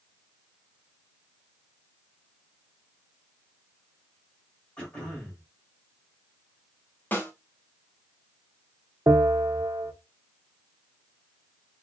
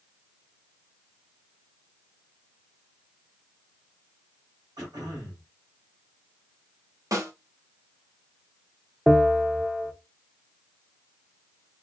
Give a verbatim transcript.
(no speech)